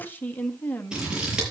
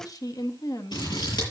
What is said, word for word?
she and him.